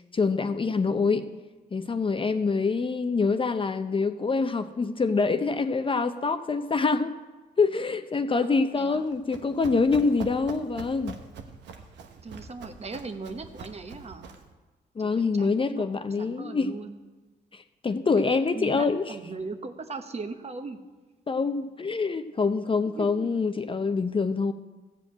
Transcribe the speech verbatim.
trường Đại học Y Hà Nội. Thế xong rồi em mới nhớ ra là người yêu cũ em học trường đấy, thế em mới vào stalk xem sao xem có gì không, chứ cũng còn nhớ nhung gì đâu. Vâng. Rồi xong rồi, đấy là hình mới nhất của anh ấy hả? Vâng, hình mới nhất của bạn ấy. Kém tuổi em đấy chị ơi. Người yêu cũ có sao xuyến không? Không, không, không, không chị ơi, bình thường thôi.